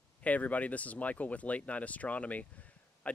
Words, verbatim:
Hey everybody, this is Michael with Late Night Astronomy.